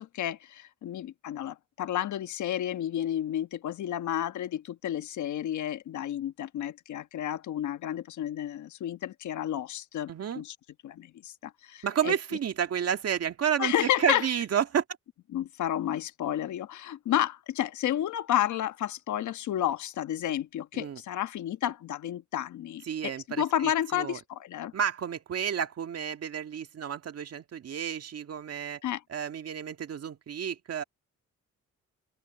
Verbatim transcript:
che mi vi allora, parlando di serie mi viene in mente quasi la madre di tutte le serie da internet, che ha creato una grande passione de su internet, che era Lost, Mh-mh. non so se tu l'hai mai vista. Ma com'è E qui finita quella serie? Ancora non si è capito. Non farò mai spoiler io. Ma, cioè, se uno parla fa spoiler su Lost, ad esempio, che Mh. sarà finita da vent anni, Sì, è e in si può parlare ancora di prescrizione. spoiler? Ma come quella, come Beverly Hills novantaduecentodieci, come, Eh. ehm, mi viene in mente Dawson Creek.